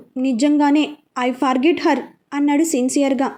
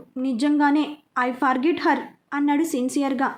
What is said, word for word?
నిజంగానే I forget her అన్నాడు సిన్సియర్గా.